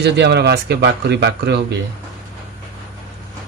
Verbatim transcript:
যদি আমরা ভাঁজকে ভাগ করি ভাগ করে হবে